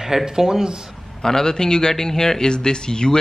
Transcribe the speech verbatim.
headphones. Another thing you get in here is this U